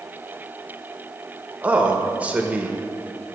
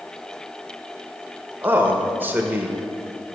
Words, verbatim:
"Ah," said he.